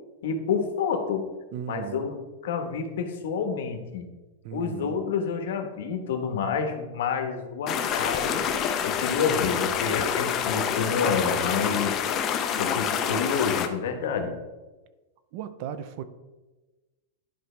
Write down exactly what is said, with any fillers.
e por foto, mas eu Uhum. nunca vi pessoalmente. Os Uhum. outros eu já vi e tudo mais, mas o Açaí, eu queria ver, eu queria assistir como era, mas eu fico curioso, de verdade. O Atari foi